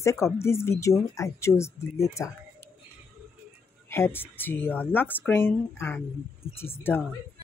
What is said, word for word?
sake of this video, I chose the latter. Head to your lock screen and it is done.